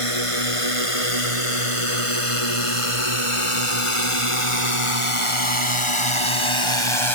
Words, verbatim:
(no speech)